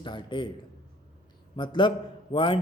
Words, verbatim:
started. मतलब one